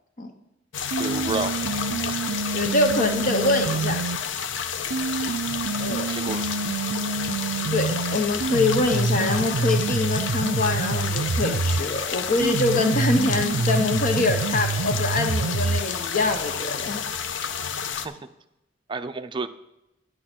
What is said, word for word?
我不知道。觉得这个可能得问一下。结果。对，我们可以问一下，然后可以订一个参观，然后你就可以去了。我估计就跟当年在蒙特利尔差，哦不是埃德蒙顿那个一样，我觉得。埃德蒙顿。